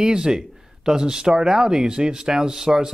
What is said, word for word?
easy. Doesn't start out easy. It starts